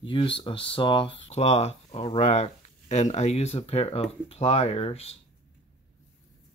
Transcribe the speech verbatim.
use a soft cloth or rag, and I use a pair of pliers